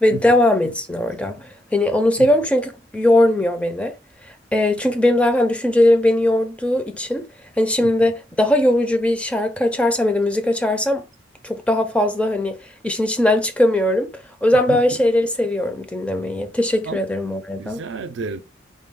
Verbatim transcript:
Ve devam etsin orada. Hani onu seviyorum çünkü yormuyor beni. Ee, çünkü benim zaten düşüncelerim beni yorduğu için hani şimdi daha yorucu bir şarkı açarsam ya da müzik açarsam çok daha fazla hani işin içinden çıkamıyorum. O yüzden böyle şeyleri seviyorum dinlemeyi. Teşekkür ederim bu arada. Rica ederim.